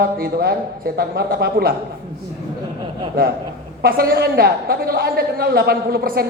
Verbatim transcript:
gitu kan, setan Mart apapun lah. Nah, pasarnya Anda. Tapi kalau Anda kenal delapan puluh persen